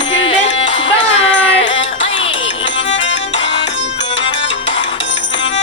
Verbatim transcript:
Till then, bye!